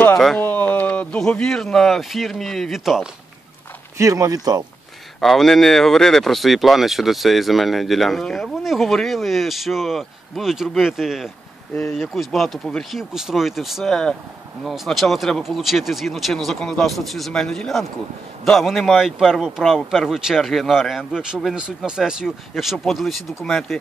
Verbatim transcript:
Так, договір на фірмі «Вітал». Фірма «Вітал». А вони не говорили про свої плани щодо цієї земельної ділянки? Вони говорили, що будуть робити якусь багатоповерхівку, строїти все. Ну, спочатку треба отримати, згідно чинного законодавства, цю земельну ділянку. Так, да, вони мають право, право першої черги на оренду, якщо винесуть на сесію, якщо подали всі документи.